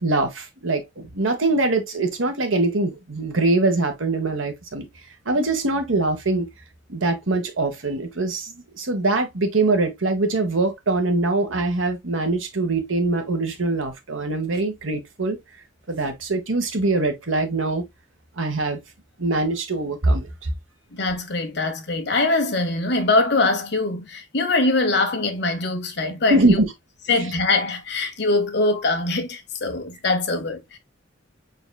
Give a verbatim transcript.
laugh. Like nothing that it's it's not like anything grave has happened in my life or something. I was just not laughing that much often. It was so that became a red flag which I worked on, and now I have managed to retain my original laughter, and I'm very grateful for that. So it used to be a red flag. Now I have managed to overcome it. That's great. That's great. I was, uh, you know, about to ask you. You were, you were laughing at my jokes, right? But you said that you overcome it. So that's so good.